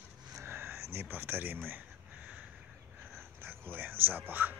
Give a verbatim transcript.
Неповторимый такой запах.